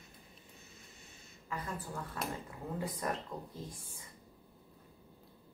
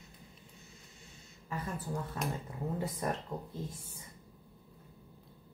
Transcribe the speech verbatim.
Ek gaan sommer gaan met ronde sirkeltjies